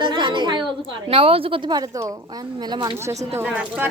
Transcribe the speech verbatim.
না ওজু করতে পারে তো মেলা মানুষ আছে তো